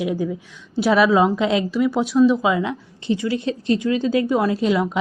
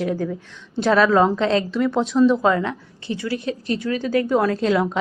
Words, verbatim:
ছেড়ে দেবে। যারা লঙ্কা একদমই পছন্দ করে না, খিচুড়ি খিচুড়িতে দেখবে অনেকেই লঙ্কা